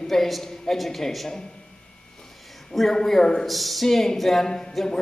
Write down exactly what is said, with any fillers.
based education. We're, we are seeing then that we're